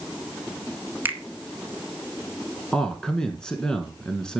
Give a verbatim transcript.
Oh, come in, sit down. And the